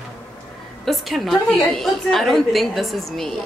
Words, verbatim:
This cannot be me. I don't think this is me.